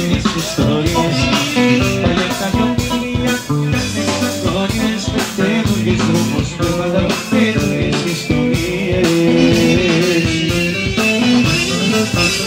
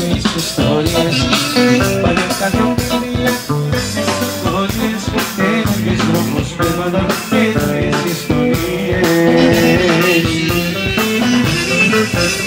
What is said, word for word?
Mis historias, ahorita no quería mis historias, pero mis locos me van a ver mis historias.